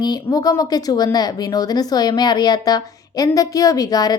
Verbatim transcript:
മുഖമൊക്കെ ചുവന്ന് വിനോദിന് സ്വയമേ അറിയാത്ത എന്തൊക്കെയോ വികാരത്തിൽ